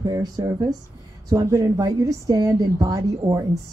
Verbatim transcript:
prayer service. So I'm going to invite you to stand in body or in